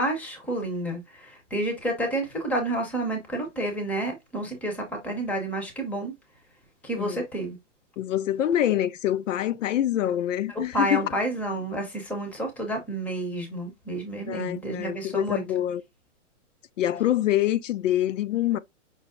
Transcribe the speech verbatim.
masculina. Tem gente que até tem dificuldade no relacionamento porque não teve, né? Não sentiu essa paternidade, mas que bom que você teve. E você também, né? Que seu pai, paizão, né? O pai é um paizão. Assim, sou muito sortuda mesmo. Mesmo, mesmo. Ai, Deus me ai, que abençoe coisa muito. boa. E aproveite dele o